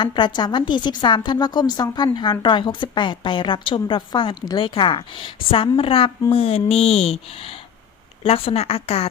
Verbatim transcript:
ประจำวันที่สิบสามธันวาคมสองพันห้าร้อยหกสิบแปดไปรับชมรับฟังกันเลยค่ะสำหรับมื้อนี้ลักษณะอากาศ